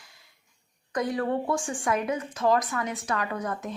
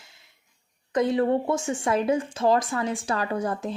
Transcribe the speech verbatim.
कई लोगों को सुसाइडल थॉट्स आने स्टार्ट हो जाते हैं।